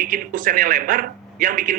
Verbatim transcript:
bikin kusennya lebar, yang bikin